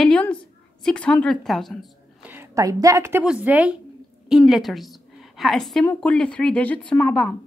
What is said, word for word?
millions six hundred thousands. طيب ده اكتبه ازاي in letters؟ هقسمه كل three digits مع بعض.